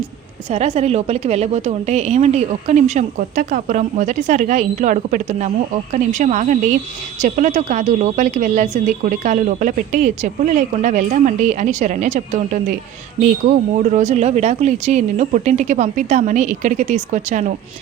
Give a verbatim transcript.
సరాసరి లోపలికి వెళ్ళబోతూ ఉంటే, ఏమండి ఒక్క నిమిషం, కొత్త కాపురం మొదటిసారిగా ఇంట్లో అడుగు పెడుతున్నాము, ఒక్క నిమిషం ఆగండి, చెప్పులతో కాదు లోపలికి వెళ్ళాల్సింది, కుడికాలు లోపల పెట్టి చెప్పులు లేకుండా వెళ్దామండి అని శరణ్య చెప్తూ ఉంటుంది. నీకు మూడు రోజుల్లో విడాకులు ఇచ్చి నిన్ను పుట్టింటికి పంపిద్దామని ఇక్కడికి తీసుకొచ్చాను,